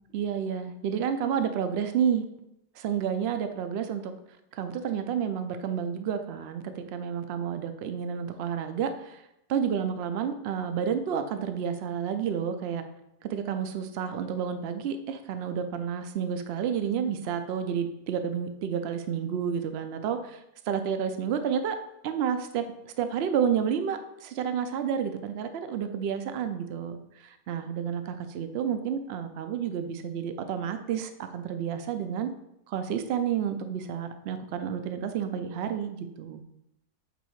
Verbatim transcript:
Iya iya. Jadi kan kamu ada progres nih, seenggaknya ada progres untuk kamu tuh ternyata memang berkembang juga kan, ketika memang kamu ada keinginan untuk olahraga, toh juga lama-kelamaan, eee, badan tuh akan terbiasa lagi loh, kayak ketika kamu susah untuk bangun pagi, eh, karena udah pernah seminggu sekali jadinya bisa tuh jadi tiga kali tiga kali seminggu gitu kan, atau setelah tiga kali seminggu ternyata, eh, malah setiap setiap hari bangun jam lima secara nggak sadar gitu kan, karena kan udah kebiasaan gitu. Nah, dengan langkah kecil itu mungkin, eee, kamu juga bisa jadi otomatis akan terbiasa dengan konsisten nih untuk bisa melakukan rutinitas yang pagi hari gitu.